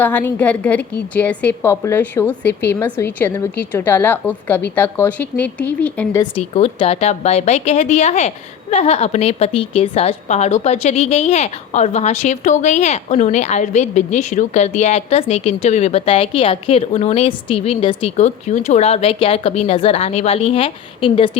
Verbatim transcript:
कहानी घर घर की जैसे पॉपुलर शो से फेमस हुई चंद्रमुखी चौटाला उर्फ कविता कौशिक ने टीवी इंडस्ट्री को टाटा बाय बाय कह दिया है। वह अपने पति के साथ पहाड़ों पर चली गई हैं और वहां शिफ्ट हो गई हैं। उन्होंने आयुर्वेद बिजनेस शुरू कर दिया। एक्ट्रेस ने एक इंटरव्यू में बताया कि आखिर उन्होंने इस टीवी इंडस्ट्री को क्यों छोड़ा और वह क्या कभी नजर आने वाली हैं इंडस्ट्री